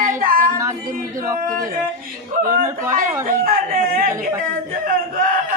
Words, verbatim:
নাক দিয়ে মুখে রক্ত বেরোয়, বেরোনোর পরে ওরা হসপিটালে পাঠিয়ে দেয়।